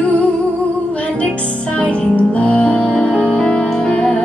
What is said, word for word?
and exciting love.